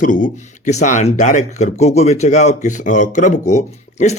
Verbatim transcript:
through किसान direct क्रब को बेचेगा और क्रब को इस